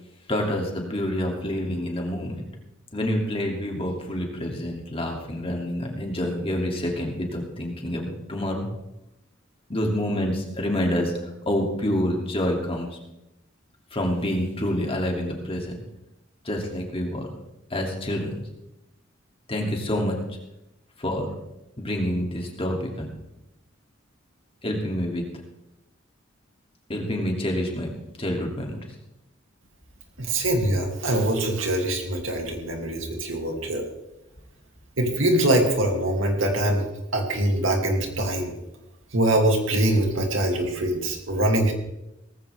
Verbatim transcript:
taught us the beauty of living in the moment. When we played, we were fully present, laughing, running, and enjoying every second without thinking about tomorrow. Those moments remind us how pure joy comes from being truly alive in the present, just like we were as children. Thank you so much for bringing this topic and helping me with helping me cherish my childhood memories. Same here. I also cherished my childhood memories with you out here. It feels like for a moment that I'm again back in the time where I was playing with my childhood friends, running